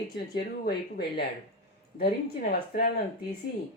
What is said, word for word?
ఇచ్చిన చెరువు వైపు వెళ్ళాడు. ధరించిన వస్త్రాలను తీసి